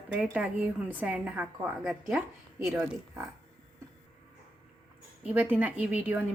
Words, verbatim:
ಸಪ್ರೇಟಾಗಿ ಹುಣಸೆಹಣ್ಣು ಹಾಕೋ ಅಗತ್ಯ ಇರೋದಿಲ್ಲ. ಇವತ್ತಿನ ಈ ವಿಡಿಯೋ